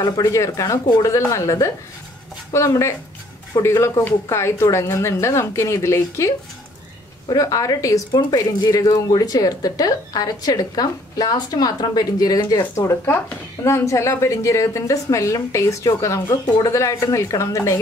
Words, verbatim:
മസാലപ്പൊടി ചേർക്കാണ് കൂടുതൽ നല്ലത്. അപ്പോൾ നമ്മുടെ പൊടികളൊക്കെ കുക്കായി തുടങ്ങുന്നുണ്ട്. നമുക്കിനി ഇതിലേക്ക് ഒരു അര ടീസ്പൂൺ പെരിഞ്ജീരകവും കൂടി ചേർത്തിട്ട് അരച്ചെടുക്കാം. ലാസ്റ്റ് മാത്രം പെരിഞ്ജീരകം ചേർത്ത് കൊടുക്കുക. എന്താണെന്ന് വെച്ചാൽ ആ പെരിഞ്ജീരകത്തിന്റെ സ്മെല്ലും ടേസ്റ്റും ഒക്കെ നമുക്ക് കൂടുതലായിട്ട് നിൽക്കണം എന്നുണ്ടെങ്കിൽ